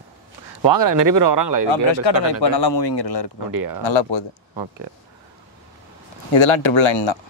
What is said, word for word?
வாங்குறாங்க நிறைய பேர் வராங்களா இது பிரஷ் காட்டன் இப்போ நல்லா மூவிங்ல இருக்கு அப்படியே நல்லா போகுது ஓகே இதெல்லாம் ட்ரிபிள் நைன் தான்